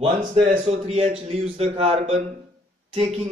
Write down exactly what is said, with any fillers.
Once the S O three H leaves the carbon, taking